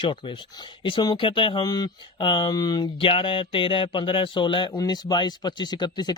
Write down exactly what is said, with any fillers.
शॉर्टवेव्स। इसमें मुख्यतः हम ग्यारह, तेरह, पंद्रह, सोलह, उन्नीस, बाईस, पच्चीस, इकतीस,